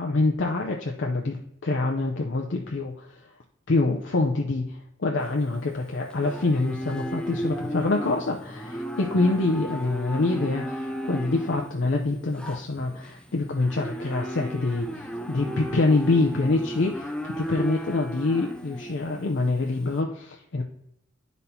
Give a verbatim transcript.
aumentare, cercando di crearne anche molti più, più fonti di guadagno, anche perché alla fine noi siamo fatti solo per fare una cosa, e quindi eh, la mia idea è quella di fatto nella vita una persona deve cominciare a crearsi anche dei, dei piani B, piani C che ti permettono di riuscire a rimanere libero e